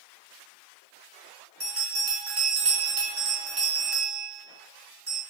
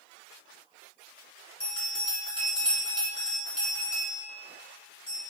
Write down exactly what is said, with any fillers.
(no speech)